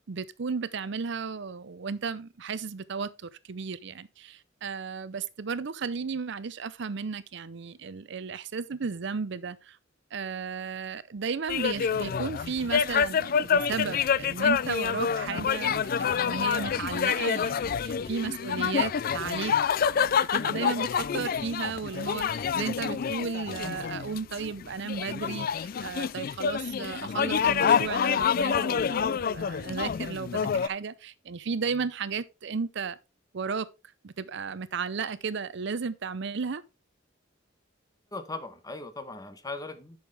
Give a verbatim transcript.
بتكون بتعملها وأنت حاسس بتوتر كبير يعني. آآ بس برضه خلّيني معلش أفهم منّك يعني ال الإحساس بالذنب ده آآ دايمًا بيخ بيكون في مثلًا سبب وأنت وراك حاجة متعلقة في مسؤوليات عليك كنت دايمًا بتفكّر فيها واللي هو زي أنت بتقول أقوم طيب أنام بدري آآ طيب خلاص أخلّص أذاكر لو باذاكر حاجة، يعني في دايمًا حاجات أنت وراك بتبقى متعلقة كده لازم تعملها؟ أيوه طبعًا، أيوه طبعًا، أنا مش عايز أقول لِك